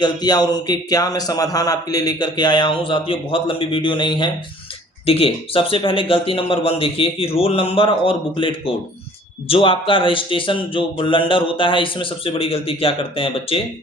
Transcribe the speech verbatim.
गलतियां और उनके क्या मैं समाधान आपके लिए लेकर के आया हूं। साथियों बहुत लंबी वीडियो नहीं है। देखिए सबसे पहले गलती नंबर वन देखिए कि रोल नंबर और बुकलेट कोड जो आपका रजिस्ट्रेशन जो ब्लंडर होता है, इसमें सबसे बड़ी गलती क्या करते हैं बच्चे,